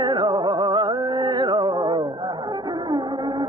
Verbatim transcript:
(no speech)